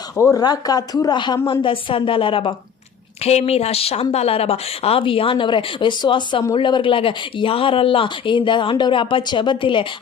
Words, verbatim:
ఓ రాకాతురా హమంద సందలరబా ஹேமீரா சாந்தாலாரபா ஆவியானவரை விசுவாசம் உள்ளவர்களாக யாரெல்லாம் இந்த ஆண்டவரை அப்பா ஜெபத்தில்